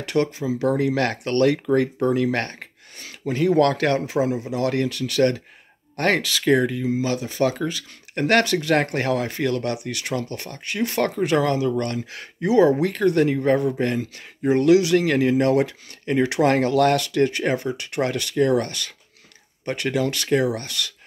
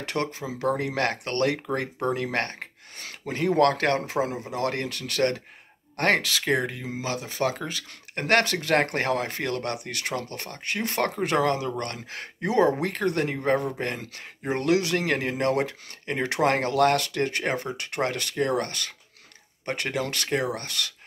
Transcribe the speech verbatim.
took from Bernie Mac, the late, great Bernie Mac, when he walked out in front of an audience and said, "I ain't scared of you motherfuckers." And that's exactly how I feel about these Trump-a-fucks. You fuckers are on the run. You are weaker than you've ever been. You're losing and you know it, and you're trying a last-ditch effort to try to scare us. But you don't scare us.